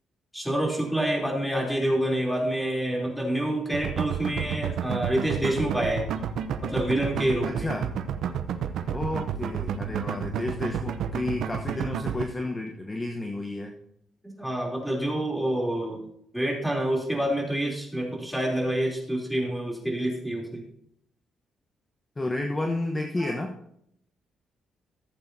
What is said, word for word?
सौरभ शुक्ला है, बाद में अजय देवगन है, बाद में मतलब न्यू कैरेक्टर उसमें अ, रितेश देशमुख आया है, मतलब विलन के रूप में। अच्छा, ओके। अरे वाह, रितेश देशमुख की काफी दिनों से कोई फिल्म रि, रिलीज नहीं हुई है। हाँ मतलब जो वेट था ना, उसके बाद में तो ये मेरे को तो शायद लग रहा है ये दूसरी मूवी उसकी रिलीज की उसकी। तो रेड वन देखी है ना?